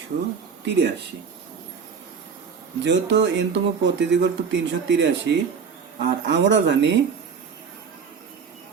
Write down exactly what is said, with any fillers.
তিরাশি। যেহেতু এনতম পথ ইকুয়াল টু তিনশো তিরাশি, আর আমরা জানি